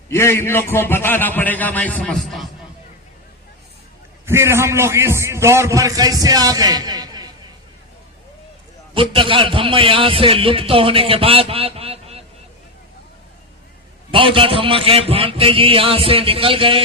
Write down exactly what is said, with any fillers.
ये इन लोग को बताना पड़ेगा, मैं समझता हूं। फिर हम लोग इस दौर पर कैसे आ गए? बुद्ध का धम्म यहां से लुप्त होने के बाद बौद्ध धम्म के भांते जी यहां से निकल गए।